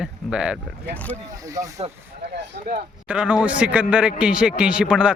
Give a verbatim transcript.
बर बर मित्रांनो सिकंदर एक्क्याऐंशी एक्क्याऐंशी पण